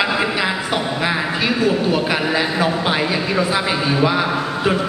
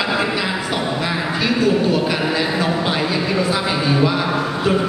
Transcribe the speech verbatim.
มันเป็นงานสองงานที่รวมตัวกันและน้องไปอย่างที่เราทราบอย่างดีว่า